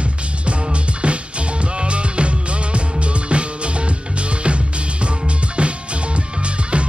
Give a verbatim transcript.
(no speech)